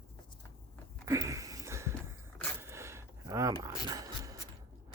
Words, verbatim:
Come on.